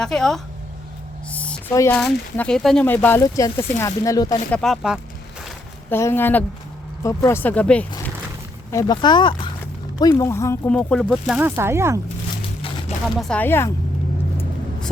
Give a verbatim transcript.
Laki oh. So yan, nakita nyo may balot yan kasi nga binalutan ni Kapapa dahil nga nagpo-frost sa gabi. Eh baka, uy, mukhang kumukulubot na nga, sayang. Baka masayang.